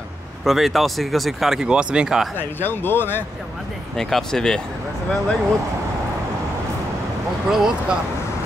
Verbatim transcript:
Aproveitar você que eu sei que o cara que gosta, vem cá. É, ele já andou, né? Vem cá pra você ver. Você vai andar em outro. Vamos comprar outro carro.